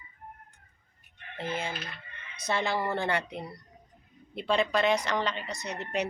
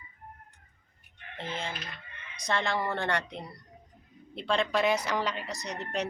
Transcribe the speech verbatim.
Ayan, salang muna natin. Di pare-parehas ang laki kasi depende